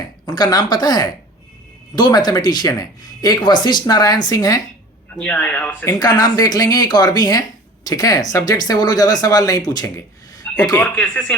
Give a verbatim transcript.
उनका नाम पता है? दो मैथमेटिशियन है, एक वशिष्ठ नारायण सिंह है, इनका नाम देख लेंगे, एक और भी हैं, ठीक है। सब्जेक्ट से वो लोग ज्यादा सवाल नहीं पूछेंगे। ओके।